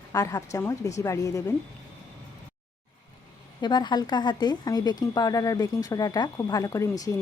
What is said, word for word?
আর half চামচ বেশি বাড়িয়ে দেবেন। এবার হালকা হাতে আমি বেকিং পাউডার আর বেকিং সোডাটা খুব ভালো করে মিশিয়ে